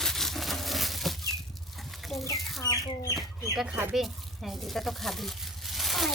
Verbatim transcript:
খাবো। এটা খাবে? হ্যাঁ এটা তো খাবি।